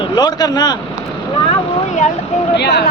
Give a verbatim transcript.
load ಕರ್ನಾ ನಾವು ಎರಡು ತಿಂಗಳು